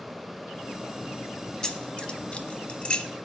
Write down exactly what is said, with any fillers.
(no speech)